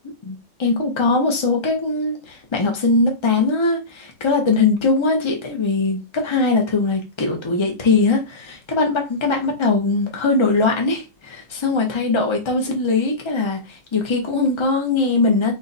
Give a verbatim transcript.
Em cũng có một số các bạn học sinh lớp tám á, đó là tình hình chung á chị, tại vì cấp hai là thường là kiểu tuổi dậy thì á, các bạn bắt các bạn bắt đầu hơi nổi loạn ấy, xong rồi thay đổi tâm sinh lý, cái là nhiều khi cũng không có nghe mình á,